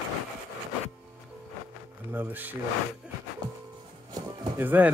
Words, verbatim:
Another shit. Is that